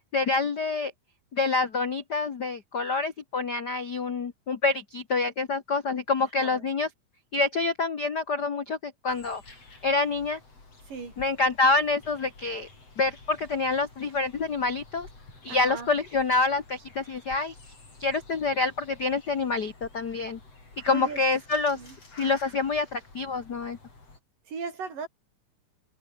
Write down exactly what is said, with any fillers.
Cereal de de las donitas de colores y ponían ahí un un periquito y así esas cosas, y como que los Ajá. niños y de hecho yo también me acuerdo mucho que cuando era niña Sí. me encantaban esos de que ver porque tenían los diferentes animalitos y ya los Ajá. coleccionaba las cajitas y decía: "Ay, quiero este cereal porque tiene este animalito también", y como Oye, que eso los sí los hacía muy atractivos, ¿no? Eso. Sí, es verdad.